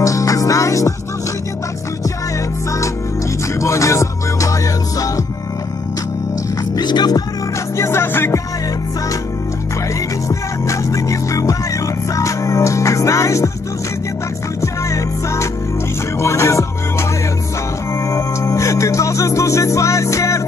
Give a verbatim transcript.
Ты знаешь, что в жизни так случается, ничего не забывается. Спичка второй раз не зажигается, твои мечты однажды не сбываются. Ты знаешь, что в жизни так случается, ничего не забывается. Ты должен слушать свое сердце.